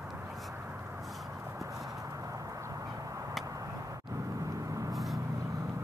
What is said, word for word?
(no speech)